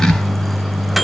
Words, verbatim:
(no speech)